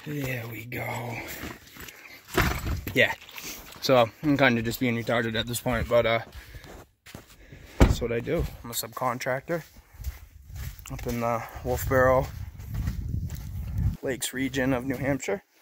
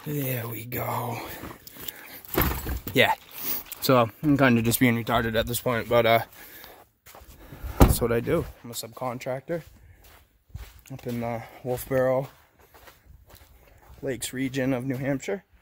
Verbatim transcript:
There we go. Yeah. So I'm kind of just being retarded at this point, but uh, that's what I do. I'm a subcontractor up in the Wolf Barrow Lakes region of New Hampshire.